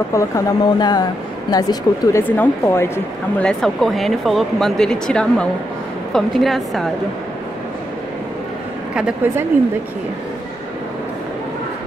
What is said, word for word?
colocando a mão na, nas esculturas e não pode. A mulher saiu correndo e falou que mandou ele tirar a mão. Foi muito engraçado. Cada coisa linda aqui.